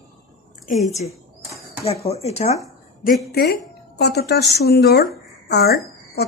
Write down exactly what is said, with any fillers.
এই যে দেখো এটা দেখতে কতটা সুন্দর আর